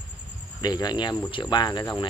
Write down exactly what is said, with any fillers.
để cho anh em một triệu ba cái dòng này.